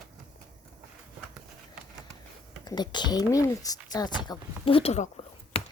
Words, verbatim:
근데 개미는 진짜 제가 못 보더라고요.